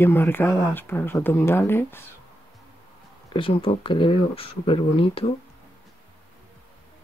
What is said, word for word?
bien marcadas para los abdominales. Es un pop que le veo súper bonito.